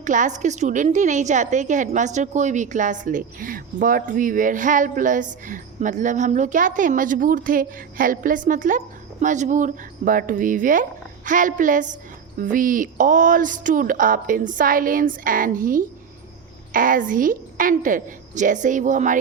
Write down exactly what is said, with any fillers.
Class के student ही नहीं चाहते कि हेडमास्टर कोई भी क्लास ले, बट वी वेर हेल्पलेस, मतलब हम लोग क्या थे, मजबूर थे। हेल्पलेस मतलब मजबूर, but we were helpless. We all stood up in silence and he as he enter, जैसे ही वो हमारी